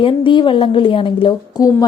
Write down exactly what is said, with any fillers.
എന്തി വള്ളംകളിയാണെങ്കിലോ കൂമ